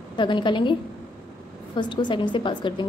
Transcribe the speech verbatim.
धागा निकालेंगे, फर्स्ट को सेकंड से पास कर देंगे।